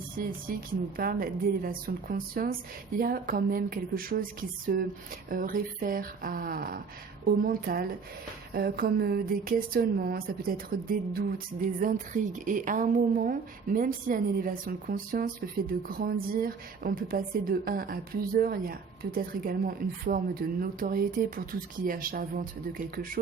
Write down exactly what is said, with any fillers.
ici qui nous parle d'élévation de conscience. Il y a quand même quelque chose qui se euh, réfère à, au mental, euh, comme euh, des questionnements, ça peut être des doutes, des intrigues, et à un moment, même s'il y a une élévation de conscience, le fait de grandir, on peut passer de un à plusieurs, il y a peut-être également une forme de notoriété pour tout ce qui est achat-vente de quelque chose.